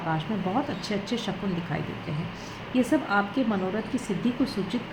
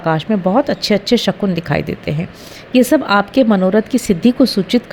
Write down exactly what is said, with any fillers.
आकाश में बहुत अच्छे अच्छे शकुन दिखाई देते हैं। ये सब आपके मनोरथ की सिद्धि को सूचित